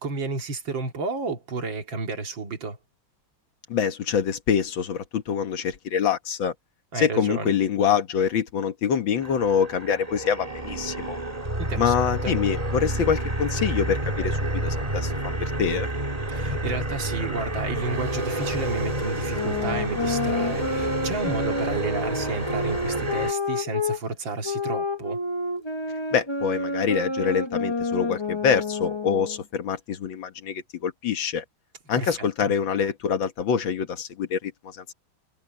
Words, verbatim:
Conviene insistere un po' oppure cambiare subito? Beh, succede spesso, soprattutto quando cerchi relax. Hai Se comunque il ragione. linguaggio e il ritmo non ti convincono, cambiare poesia va benissimo. Ma Interessante. dimmi, vorresti qualche consiglio per capire subito se un testo fa per te? In realtà sì, guarda, il linguaggio difficile mi mette in difficoltà e mi distrae. C'è un modo per allenarsi a entrare in questi testi senza forzarsi troppo? Beh, puoi magari leggere lentamente solo qualche verso o soffermarti su un'immagine che ti colpisce. Anche Perfetto. ascoltare una lettura ad alta voce aiuta a seguire il ritmo senza